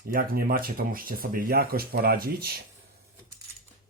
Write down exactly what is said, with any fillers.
Jak nie macie, to musicie sobie jakoś poradzić.